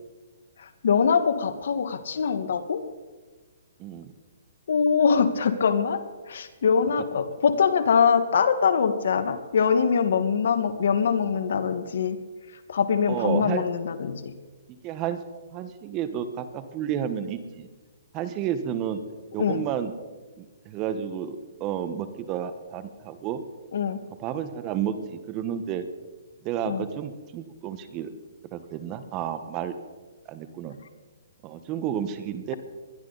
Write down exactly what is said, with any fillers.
면하고 밥하고 같이 나온다고? 음. 오, 잠깐만. 면하고 보통은 다 따로따로 먹지 않아? 면이면 면만, 먹, 면만 먹는다든지 밥이면 어, 밥만 한, 먹는다든지. 이게 한, 한식에도 각각 분리하면 있지. 한식에서는 응, 요것만 해가지고, 어, 먹기도 하- 하고, 응, 어, 밥은 잘 안 먹지. 그러는데, 내가 아까 응. 중, 중국 음식이라 그랬나? 아, 말 안 했구나. 어, 중국 음식인데,